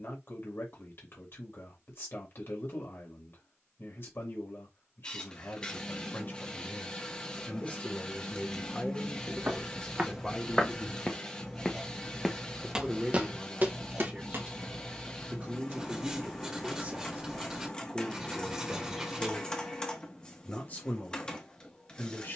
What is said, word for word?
not go directly to Tortuga, but stopped at a little island near Hispaniola, which was inhabited by French buccaneers, and this delay was made entirely for the purpose of dividing the booty the Puerto Rican monarchy shared. The Colonial Cabildo themselves, according to their established code, not swim alone, and their